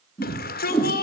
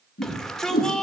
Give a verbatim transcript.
Hello